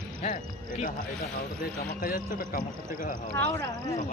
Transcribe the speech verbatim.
হ্যাঁ, এটা হাওড়া থেকে কামাখ্যা যাচ্ছে, ওটা কামাখ্যা থেকে হাওড়া।